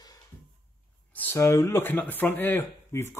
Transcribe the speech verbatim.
So looking at the front here, we've